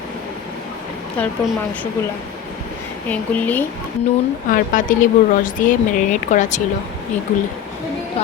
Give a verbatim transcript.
তারপর মাংসগুলা এগুলি নুন আর পাতিলেবুর রস দিয়ে ম্যারিনেট করা ছিল এগুলি।